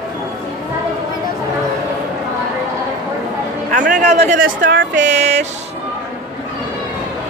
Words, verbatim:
I'm gonna go look at the starfish.